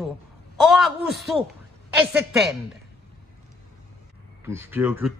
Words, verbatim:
o agosto e setembro. Tu spui che